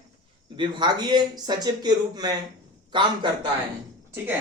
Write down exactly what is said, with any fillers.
विभागीय सचिव के रूप में काम करता है। ठीक है।